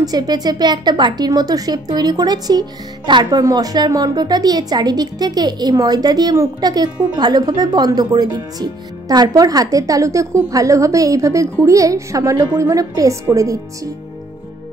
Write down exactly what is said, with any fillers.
চেপে চেপে একটা বাটির মতো শেপ তৈরি করেছি। তারপর মশলার মন্ডটা দিয়ে চারিদিক থেকে এই ময়দা দিয়ে মুখটাকে খুব ভালোভাবে বন্ধ করে দিচ্ছি। তারপর হাতের তালুতে খুব ভালোভাবে এইভাবে ঘুরিয়ে সামান্য পরিমাণে প্রেস করে দিচ্ছি।